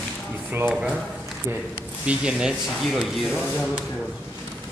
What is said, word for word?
η φλόγα και πήγαινε έτσι γύρω γύρω.